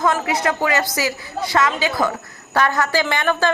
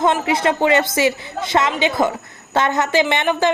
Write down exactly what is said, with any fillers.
হন কৃষ্ণপুর এফসির শ্যাম শেখর। তার হাতে ম্যান অফ দ্য